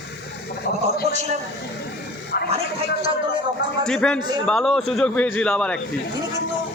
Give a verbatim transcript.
Defence ভালো সুযোগ পেয়েছিল আবার একটি।